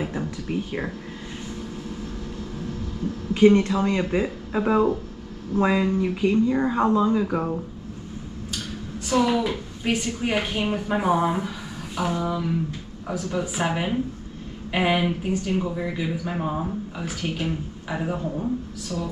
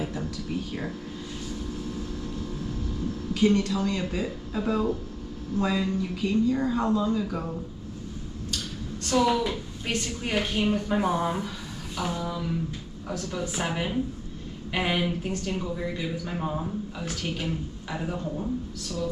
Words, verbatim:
like them to be here. Can you tell me a bit about when you came here? How long ago? So basically I came with my mom. Um, I was about seven and things didn't go very good with my mom. I was taken out of the home. So